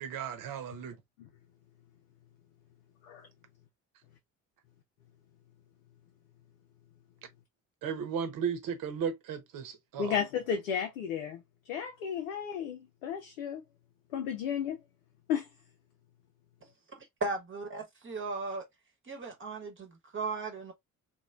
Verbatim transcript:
God, hallelujah. Everyone, please take a look at this. Uh, we got Sister Jackie there. Jackie, hey, bless you. From Virginia. God bless you. Giving honor to God and